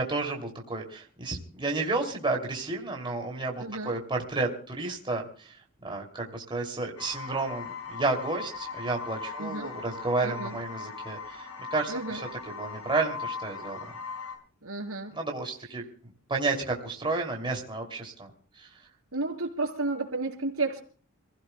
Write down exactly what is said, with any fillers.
Я тоже был такой. ис- Я не вел себя агрессивно, но у меня был Мгм. такой портрет туриста, а, как бы сказать, с синдромом «я гость, я Мгм. плачу, разговариваем на Мгм. моем языке». Мне кажется, это Мгм. все-таки было неправильно, то, что я делаю. Мгм. Надо было все-таки понять, как устроено местное общество. Ну, тут просто надо понять контекст.